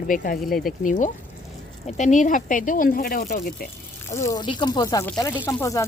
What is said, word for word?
ಬೇಕಾಗಿಲ್ಲ ಇದಕ್ಕೆ ನೀವು ಆಯಿತಾ. ನೀರು ಹಾಕ್ತಾಯಿದ್ದು ಒಂದು ಕಡೆ ಹೊಟ್ಟೋಗುತ್ತೆ, ಅದು ಡಿಕಂಪೋಸ್ ಆಗುತ್ತಲ್ಲ, ಡಿಕಂಪೋಸ್ ಆದ